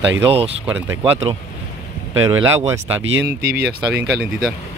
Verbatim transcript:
cuarenta y dos, cuarenta y cuatro, pero el agua está bien tibia, está bien calentita.